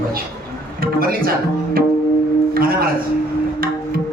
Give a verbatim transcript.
वरली चाल म्हणा महाराज.